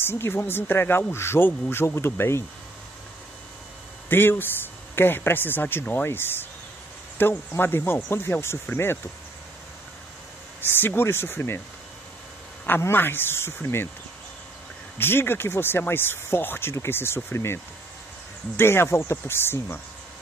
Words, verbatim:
assim que vamos entregar o jogo, o jogo do bem. Deus quer precisar de nós. Então, amado irmão, quando vier o sofrimento, segure o sofrimento. Amarre esse sofrimento. Diga que você é mais forte do que esse sofrimento. Dê a volta por cima.